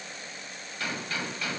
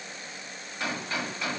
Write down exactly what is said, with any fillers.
(no speech)